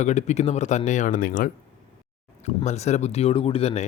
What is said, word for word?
പ്രകടിപ്പിക്കുന്നവർ തന്നെയാണ് നിങ്ങൾ. മത്സരബുദ്ധിയോടുകൂടി തന്നെ